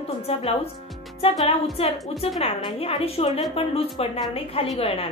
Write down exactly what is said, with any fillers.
तुमचा ब्लाऊजचा गळा उचर उचकणार नाही आणि शोल्डर पण लूज पडणार नाही, खाली गळणार